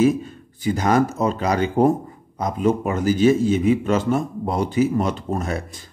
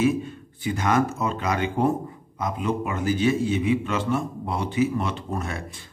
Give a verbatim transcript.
सिद्धांत और कार्य को आप लोग पढ़ लीजिए, ये भी प्रश्न बहुत ही महत्वपूर्ण है।